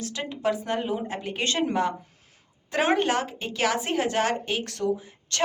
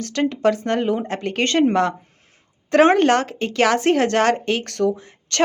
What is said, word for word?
instant personal loan એપ્લિકેશનમાં ત્રણ લાખ એક્યાસી હજાર એકસો